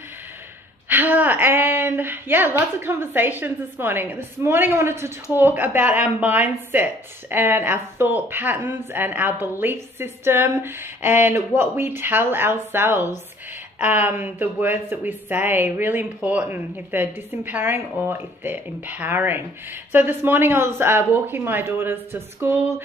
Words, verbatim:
And yeah, lots of conversations this morning. This morning I wanted to talk about our mindset and our thought patterns and our belief system and what we tell ourselves, um, the words that we say, really important if they're disempowering or if they're empowering. So this morning I was uh, walking my daughters to school